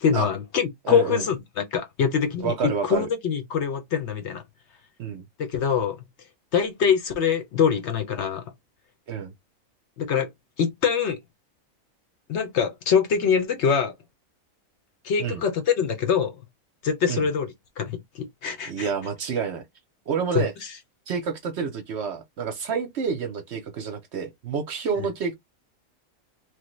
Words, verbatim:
っていうのはあ結構興奮するの。なんか、やってる時あ、わに、え、このかるわかる。時にこれ終わってんだみたいな。うん。だけど、大体それ通りいかないから、うん。だから、一旦、なんか、長期的にやるときは、計画はうん。立てるんだけど、絶対うん。それ通りいかないっていう。いや、間違いない。俺もそう。ね、計画立てるときは、なんか最低限の計画じゃなくて、目標うん。の計